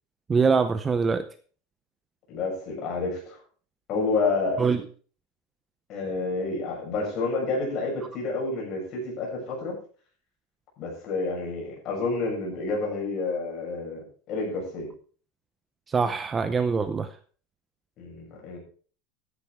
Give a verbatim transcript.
بيلعب برشلونة دلوقتي. بس يبقى عرفته. هو قول. آه، برشلونة جابت لعيبة كتيرة قوي من السيتي في آخر فترة، بس يعني أظن إن الإجابة هي آه، إيريك جارسيا. صح جامد والله. مم، إيه.